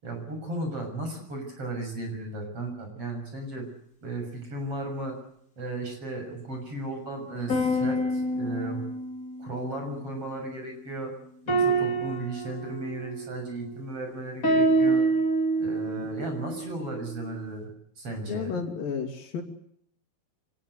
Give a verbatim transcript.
Ya bu konuda nasıl politikalar izleyebilirler kanka? Yani sence e, fikrin var mı? E, işte hukuki yoldan e, sert e, kurallar mı koymaları gerekiyor? Yoksa toplumu bilinçlendirmeye yönelik sadece eğitim mi vermeleri gerekiyor? E, Yani nasıl yollar izlemeleri sence? Ya ben e, şu